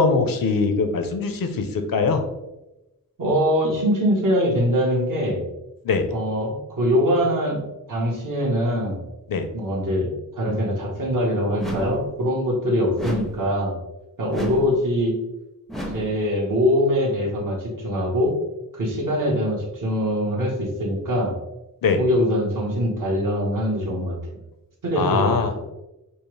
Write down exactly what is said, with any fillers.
혹시 그 말씀 주실 수 있을까요? 어 심층수양이 된다는 게 네. 어 그 요가하는 당시에는 네. 뭐 인제 다른 생각 잡생각이라고 할까요? 그런 것들이 없으니까 그냥 오로지 제 몸에 대해서만 집중하고 그 시간에 대해만 집중을 할 수 있으니까 그게 네. 우선 정신 단련하는 데 좋은 것 같아요. 스트레스도 아.